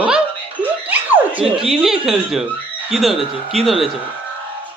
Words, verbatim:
কি করছো? কি নিয়ে খেলছো? কি ধরেছো? কি ধরেছো?